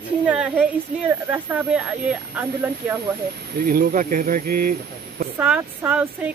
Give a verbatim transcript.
छीन आया है, इसलिए रास्ता में ये आंदोलन किया हुआ है। इन लोगों का कहना है कि सात साल से